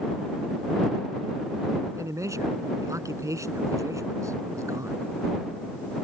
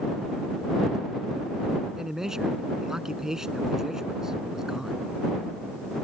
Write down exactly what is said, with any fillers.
In a measure, the occupation of the Jesuits was gone.